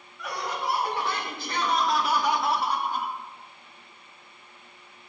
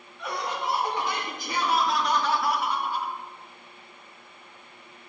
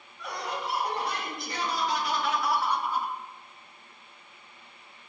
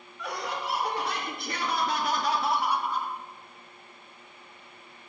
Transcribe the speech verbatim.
Oh my God!